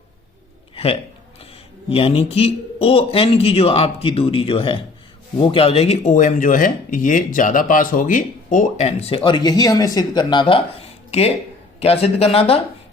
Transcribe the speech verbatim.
है, यानी कि ओ एन की जो आपकी दूरी जो है वो क्या हो जाएगी, ओ एम जो है ये ज़्यादा पास होगी ओ एन से। और यही हमें सिद्ध करना था कि क्या सिद्ध करना था